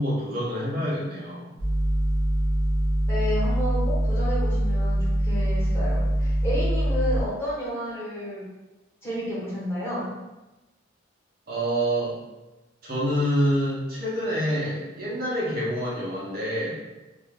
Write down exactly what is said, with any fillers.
뭐 도전을 해봐야겠네요. 네, 한번 꼭 도전해 보시면 좋겠어요. A님은 어떤 영화를 재밌게 보셨나요? 어, 저는 최근에 옛날에 개봉한 영화인데,